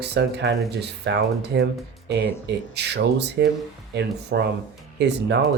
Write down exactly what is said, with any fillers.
Sun kind of just found him and it chose him, and from his knowledge